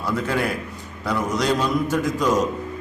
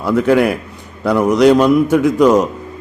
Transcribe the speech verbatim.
అందుకనే తన హృదయమంతటితో